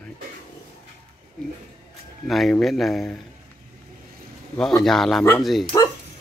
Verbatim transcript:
Này biết là vợ ở nhà làm món gì?